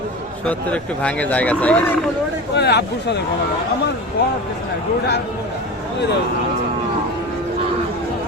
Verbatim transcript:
সত্তর একটু ভাঙে জায়গা চাই আব্বুর সাথে আমার